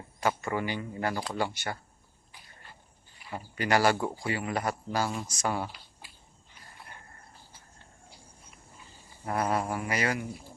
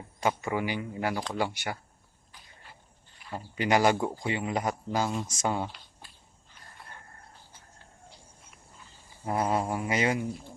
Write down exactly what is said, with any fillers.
top pruning, inano ko lang siya. Pinalago ko yung lahat ng sanga. Uh, ngayon